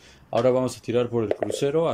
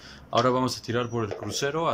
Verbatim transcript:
Ahora vamos a tirar por el crucero